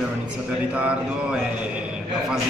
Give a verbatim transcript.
Ho iniziato in ritardo e la fase